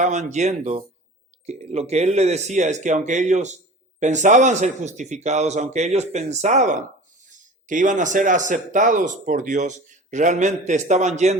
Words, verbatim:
estaban yendo, que lo que él le decía es que aunque ellos pensaban ser justificados, aunque ellos pensaban que iban a ser aceptados por Dios, realmente estaban yendo